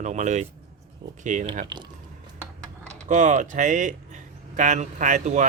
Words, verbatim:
มันออกมาเลยโอเคนะครับก็ใช้การคลายตัว